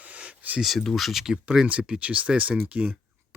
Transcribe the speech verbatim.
Всі сідушечки, в принципі, чистесенькі,